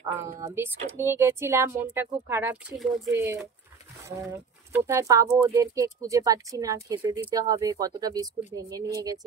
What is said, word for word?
Biscuit নিয়ে গেছিলাম, মনটা খুব খারাপ ছিল যে কোথায় পাবো ওদেরকে, খুঁজে পাচ্ছি না, খেতে দিতে হবে। কতটা বিস্কুট ভেঙে নিয়ে গেছে।